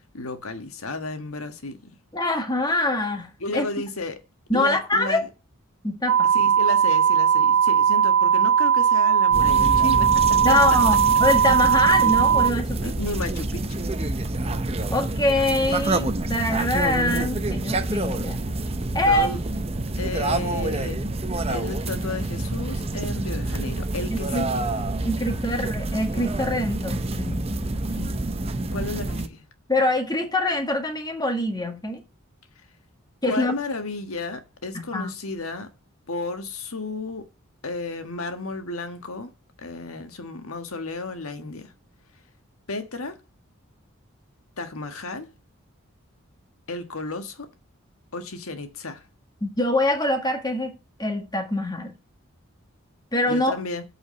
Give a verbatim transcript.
localizada en Brasil. Ajá. Y luego es... dice... ¿No la, la sabes? La... Está fácil. Sí, sí la sé, sí la sé. Sí, siento, porque no creo que sea la muralla china. No, el Taj Mahal, ¿no? O el Machu Picchu. El Machu Picchu. Ok. Eh. La estatua de Jesús en Río de Janeiro. El Cristo, el Cristo Redentor. ¿Cuál es la que? Pero hay Cristo Redentor también en Bolivia, ¿ok? ¿Cuál maravilla es Ajá. conocida por su eh, mármol blanco, eh, su mausoleo en la India? ¿Petra, Taj Mahal, el Coloso o Chichén Itzá? Yo voy a colocar que es el Taj Mahal. Pero Yo no, también.